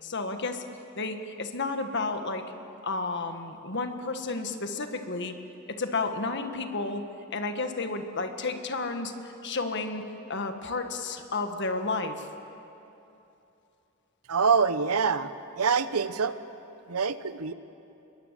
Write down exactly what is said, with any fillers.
So I guess they it's not about like um, one person specifically, it's about nine people, and I guess they would like take turns showing uh, parts of their life. Oh, yeah. Yeah, I think so. Yeah, it could be.